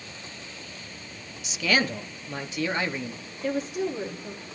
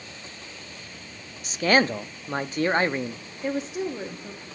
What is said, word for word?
Scandal? My dear Irene. There was still room for